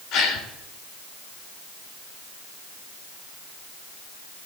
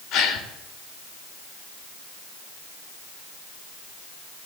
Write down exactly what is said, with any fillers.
(no speech)